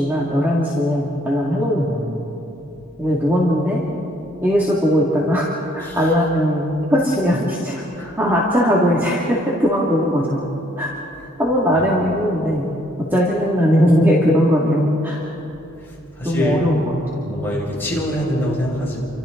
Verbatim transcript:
가 열한 시에 알람 해놓는 거예요. 근데 누웠는데 뉴스 보고 있다가 알람이 켜지면 이제 아 아차 하고 이제 그만 보는 거죠. 한 번도 안 해보긴 했는데 갑자기 생각나는 게 그런 거네요. 사실 뭔가 이렇게 치료를 해야 된다고 생각하지